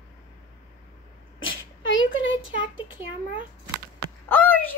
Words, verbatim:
Are you gonna attack the camera? Oh,